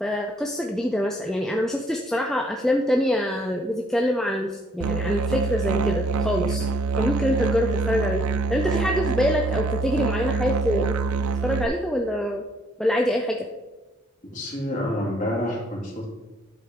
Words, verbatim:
فقصة جديدة مثلا، يعني أنا ما شفتش بصراحة أفلام تانية بتتكلم عن يعني عن فكرة زي كده خالص. فممكن أنت تجرب تتفرج عليها. طب أنت في حاجة في بالك أو كاتيجري معينة حابب تتفرج عليها، ولا ولا عادي أي حاجة؟ بصي، أنا امبارح كنت شفت